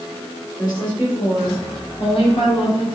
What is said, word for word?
Christmas before, only if I love him